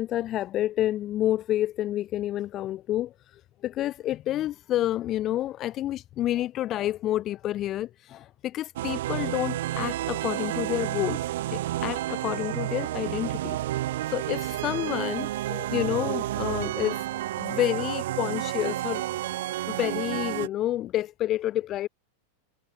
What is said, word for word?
our habit in more ways than we can even count to, because it is um, you know I think we, sh- we need to dive more deeper here, because people don't act according to their goals, they act according to their identities. So if someone you know um, is very conscious or very you know desperate or deprived